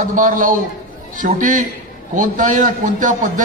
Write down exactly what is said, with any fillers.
हातभार लावू. शेवटी कोणत्याही ना कोणत्या पद्धती